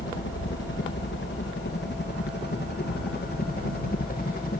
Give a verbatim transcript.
(no speech)